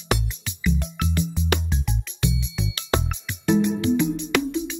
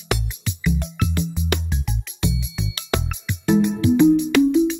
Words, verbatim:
(no speech)